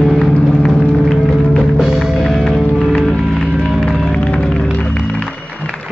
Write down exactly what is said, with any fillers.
(no speech)